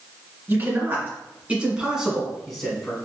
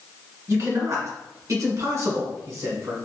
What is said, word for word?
You cannot. It's impossible," he said firmly.